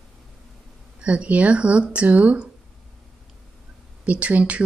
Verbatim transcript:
Verkehr hooked to between two